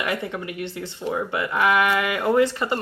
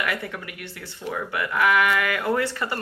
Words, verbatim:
I think I'm gonna use these for, but I always cut them